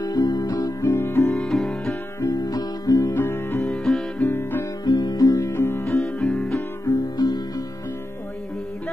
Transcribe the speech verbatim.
(no speech)